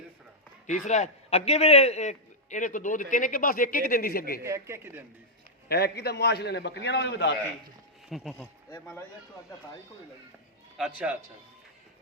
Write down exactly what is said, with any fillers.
ਤੀਸਰਾ ਅੱਗੇ ਵੀ ਇਹਨੇ ਕੋ ਦੋ ਦਿੱਤੇ ਨੇ ਕਿ ਬਸ ਇੱਕ ਇੱਕ ਦਿੰਦੀ ਸੀ ਅੱਗੇ ਇੱਕ ਇੱਕ ਹੀ ਦਿੰਦੀ ਹੈ ਕਿ ਤਾਂ ਮਾਸ਼ਲੇ ਨੇ ਬੱਕਰੀਆਂ ਨਾਲ ਵੀ ਵਧਾਤੀ ਇਹ ਮਤਲਬ ਇਹ ਤੁਹਾਡਾ ਭਾਈ ਕੋਈ ਲੱਗੀ ਅੱਛਾ ਅੱਛਾ